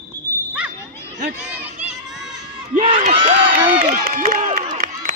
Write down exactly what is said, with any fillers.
Yeah!